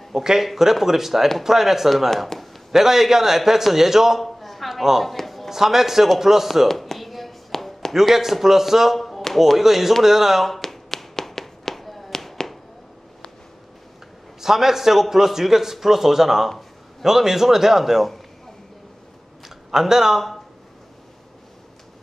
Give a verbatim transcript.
오케이? 그래프 그립시다. F 프라임 X 얼마예요? 내가 얘기하는 에프엑스는 얘죠? 어, 삼 엑스 제곱 플러스 육 엑스 플러스 오. 이거 인수분해 되나요? 삼 엑스 제곱 플러스 육 엑스 플러스 오잖아. 이거는 인수분해 돼야 안 돼요? 안 되나?